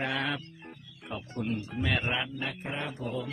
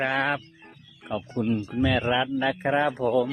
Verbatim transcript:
ครับขอบคุณคุณแม่รัตน์นะครับผม